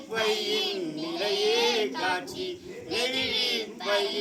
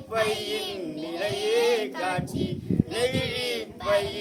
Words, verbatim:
பையின் நிறையே காட்சி